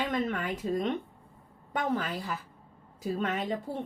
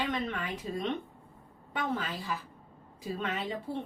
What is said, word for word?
ให้มันหมายถึงเป้าหมายค่ะถือไม้แล้วพุ่ง